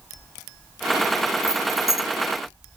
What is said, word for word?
(no speech)